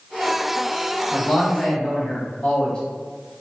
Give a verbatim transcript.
A blind landowner mowed